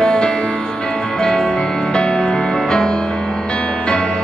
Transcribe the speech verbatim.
(no speech)